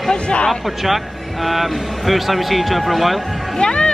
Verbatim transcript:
What's that? Rock for Jack. Um, first time we've seen each other for a while. Yeah.